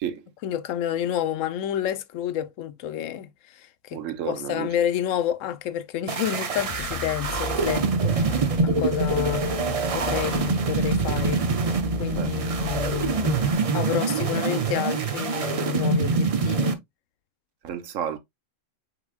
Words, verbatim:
Sì. Quindi ho cambiato di nuovo, ma nulla esclude appunto che che Un che ritorno possa dici? cambiare di nuovo, anche perché ogni ogni tanto ci penso, rifletto a cosa potrei potrei fare. Certo. Quindi avrò sicuramente altri nuovi obiettivi. Senz'al